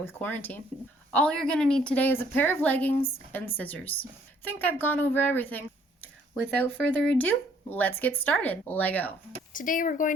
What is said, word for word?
with quarantine. All you're gonna need today is a pair of leggings and scissors. Think I've gone over everything. Without further ado, let's get started. Lego. Today we're going